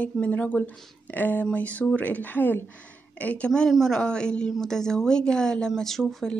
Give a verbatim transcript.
من رجل ميسور الحال. كمان المرأة المتزوجة لما تشوف